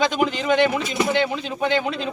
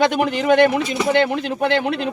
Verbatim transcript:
பத்து முன்னூத்தி இருபது முன்னூத்தி முப்பது முன்னூத்தி முப்பது முன்னூத்தி